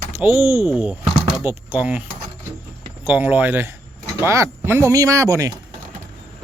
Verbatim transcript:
โอ้ระบบกองกองลอยเลยปาดมันบ่มีมาบ่นี่